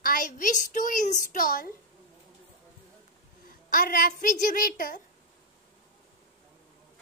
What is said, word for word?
I wish to install a refrigerator